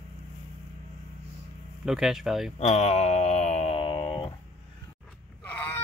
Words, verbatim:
No cash value. Oh.